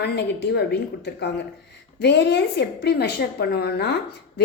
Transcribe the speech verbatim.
நான் நெகட்டிவ் அப்படின்னு கொடுத்துருக்காங்க. வேரியன்ஸ் எப்படி மெஷர் பண்ணுவோன்னா